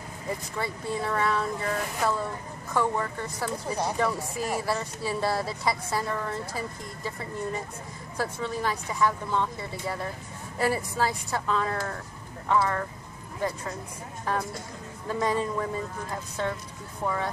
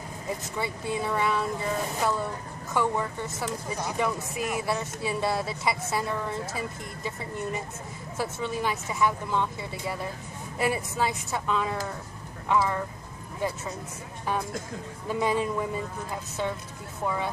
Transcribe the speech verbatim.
It's great being around your fellow co-workers, some that you don't see that are in the, the tech center or in Tempe, different units. So it's really nice to have them all here together. And it's nice to honor our veterans, um, the men and women who have served before us.